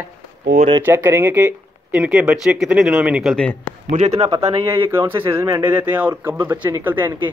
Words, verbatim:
और चेक करेंगे कि इनके बच्चे कितने दिनों में निकलते हैं। मुझे इतना पता नहीं है ये कौन से सीज़न में अंडे देते हैं और कब बच्चे निकलते हैं इनके,